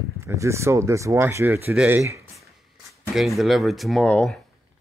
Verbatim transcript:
I just sold this washer today, getting delivered tomorrow.